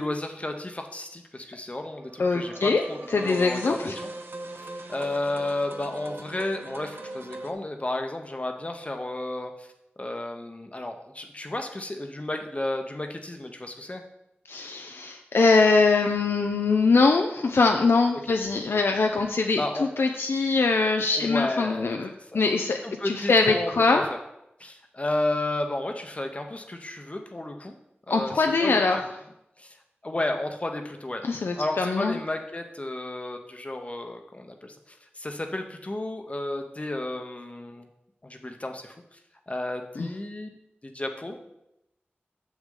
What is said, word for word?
Loisirs créatifs, artistiques, parce que c'est vraiment des trucs okay. que j'ai pas trop... T'as des exemples? euh, bah en vrai, bon là il faut que je fasse des commandes, mais par exemple j'aimerais bien faire... Euh, euh, alors, tu, tu vois ce que c'est du, ma la, du maquettisme, tu vois ce que c'est? Euh, non, enfin non, okay. vas-y, raconte, c'est des ah, tout on... petits euh, schémas, ouais, euh, mais ça, tu le fais avec quoi? euh, bah En vrai tu le fais avec un peu ce que tu veux pour le coup. En euh, trois D alors? Ouais, en trois D plutôt, ouais. Ah, ça va être Alors, c'est pas les maquettes euh, du genre, euh, comment on appelle ça? Ça s'appelle plutôt euh, des... Euh, j'ai oublié le terme, c'est fou. Euh, des, des diapos.